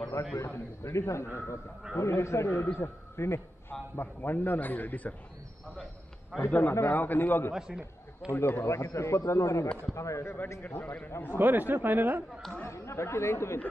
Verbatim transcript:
ready sir ready sir Srini బా one down ಆಡಿ ready sir ನೀವು ಹೋಗಿ ಒಂದು ಇಪ್ಪತ್ತು ರನ್ ನೋಡಿ ಸ್ಕೋರ್ ಎಷ್ಟು ಫೈನಲ್ ತರ್ಟಿ ನೈನ್